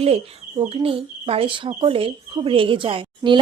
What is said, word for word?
অগ্নি বাড়ির সকলে খুব রেগে যায়। নীলা